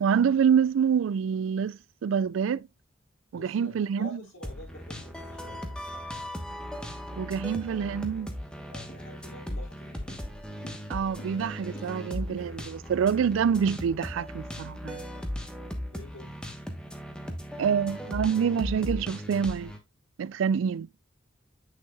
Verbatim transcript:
وعنده فيلم اسمه لص بغداد، وجحيم في لسه اه الهند. لسه واخداد برضه. وجحيم في الهند. الجحيم في الهند بيضحك. اه بيضحك الصراحة جحيم في الهند، بس الراجل ده مش بيضحكني الصراحة. ليه كده؟ آه عندي مشاكل شخصية معاه، متخانقين.